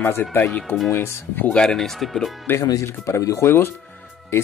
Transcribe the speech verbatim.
más detalle como es jugar en este, pero déjame decir que para videojuegos